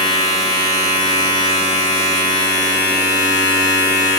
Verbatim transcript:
(no speech)